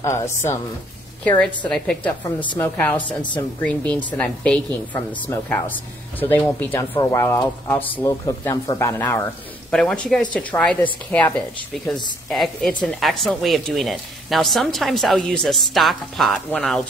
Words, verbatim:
uh, some carrots that I picked up from the smokehouse and some green beans that I'm baking from the smokehouse. So they won't be done for a while. I'll, I'll slow cook them for about an hour. But I want you guys to try this cabbage because it's an excellent way of doing it. Now, sometimes I'll use a stock pot when I'll